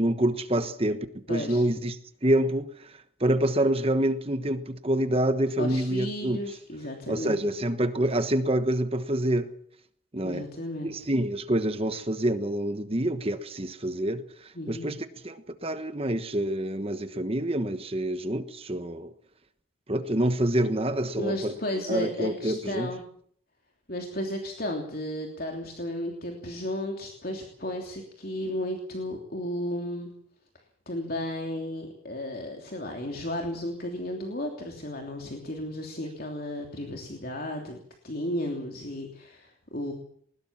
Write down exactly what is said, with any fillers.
num curto espaço de tempo, e depois pois. não existe tempo para passarmos realmente um tempo de qualidade em família. Filhos, ou seja, há sempre, há sempre qualquer coisa para fazer, não é? Exatamente. E sim, as coisas vão-se fazendo ao longo do dia, o que é preciso fazer, uhum. mas depois temos tempo para estar mais, mais em família, mais juntos, ou pronto, não fazer nada, só mas depois para a, a questão, mas depois a questão de estarmos também muito tempo juntos, depois põe-se aqui muito o também, uh, sei lá, enjoarmos um bocadinho um do outro, sei lá, não sentirmos assim aquela privacidade que tínhamos e o